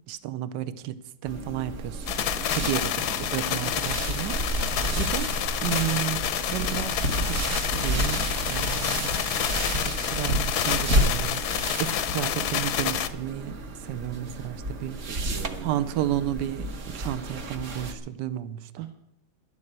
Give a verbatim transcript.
İşte ona böyle kilit sistemi falan yapıyorsun. Hediye ediyorsun arkadaşlarına. Bir de hmm, böyle biraz eski kıyafetlerini dönüştürmeyi seviyorum mesela. İşte bir pantolonu bir çantaya falan dönüştürdüğüm olmuştu.